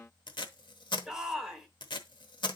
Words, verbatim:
Die!